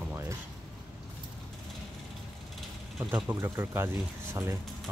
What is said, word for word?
সমাৱেশ অধ্যাপক ডক্টৰ কাজী সালেহ